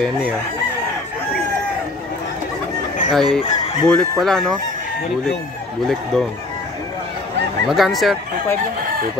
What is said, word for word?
Penny, oh. Ay, bulik pala, no? Bulik. Bulik dome. Magkano, sir? two five lang.